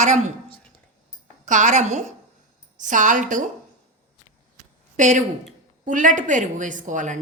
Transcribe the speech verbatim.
కారము కారము సాల్టు పెరుగు పుల్లటి పెరుగు వేసుకోవాలండి.